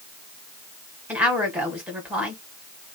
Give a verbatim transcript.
An hour ago, was the reply.